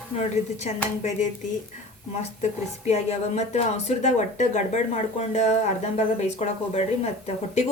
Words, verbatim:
ನೋಡ್ರಿ ಇದು ಚೆಂದಂಗೆ ಬೆದೈತಿ, ಮಸ್ತ್ ಕ್ರಿಸ್ಪಿ ಆಗ್ಯಾವ. ಮತ್ತು ಅವಸರದಾಗ ಒಟ್ಟು ಗಡ್ಬಡ್ ಮಾಡ್ಕೊಂಡು ಅರ್ಧಂಬರ್ಧ ಬೇಯಿಸ್ಕೊಳಕ್ಕೆ ಹೋಗ್ಬೇಡ್ರಿ, ಮತ್ತು ಹೊಟ್ಟಿಗೂ